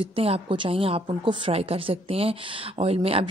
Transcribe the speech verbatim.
जितने आपको चाहिए आप उनको फ्राई कर सकते हैं ऑयल में। अब